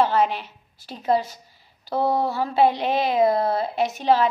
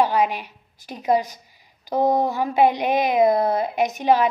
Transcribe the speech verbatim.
लगा रहे हैं स्टिकर्स। तो हम पहले ऐसे लगा